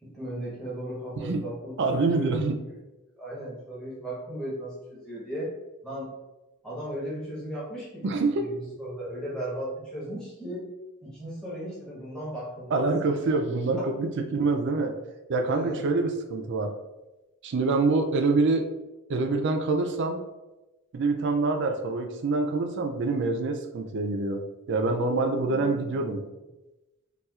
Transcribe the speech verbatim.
Gittim öndekine doğru kafayı uzattım. Harbi mi Çocuğu, diyorsun? aynen çocuğu hiç baktım böyle nasıl çözüyor diye. Lan adam öyle bir çözüm yapmış ki bir, birinci soruda öyle berbat bir çözmüş ki ikinci soruya hiç dedim bundan bakılmaz. Alakası yok. Bundan kopya çekilmez değil mi? Ya kanka Aynen. şöyle bir sıkıntı var. Şimdi ben bu Elo biri Elo birden kalırsam bir de bir tane daha ders var. O ikisinden kalırsam benim mezuniyet sıkıntıya giriyor. Ya ben normalde bu dönem gidiyordum.